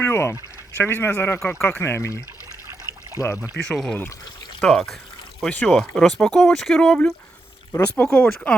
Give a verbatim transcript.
Плюм. Ще візьме зараз какне мені. Ладно, пішов голуб. Так, ось о, розпаковочки роблю. Розпаковочка.